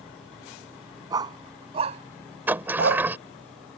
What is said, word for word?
(no speech)